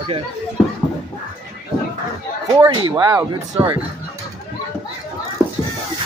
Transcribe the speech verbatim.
Okay. forty, wow, good start.